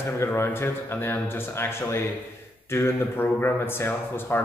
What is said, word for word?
never got around to it, and then just actually doing the program itself was hard.